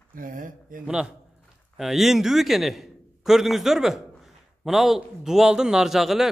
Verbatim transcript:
Muna ендүү ekeni. Kördüңүздөр bü? Muna ol dualdın nar jagı